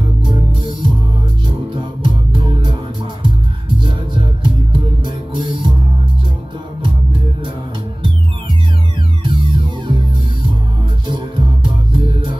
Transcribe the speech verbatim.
When we march out of Babylon, Jaja people make we march out of Babylon. So if we march out of Babylon.